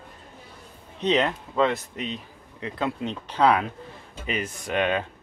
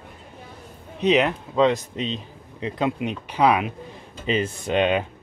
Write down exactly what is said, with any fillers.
Here, whilst the, the company Can is uh,